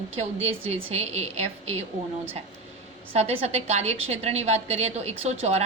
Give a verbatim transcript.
મુખ્ય ઉદ્દેશ જે છે એ એફ એ ઓનો છે. સાથે સાથે કાર્યક્ષેત્રની વાત કરીએ તો એકસો ચોરાણું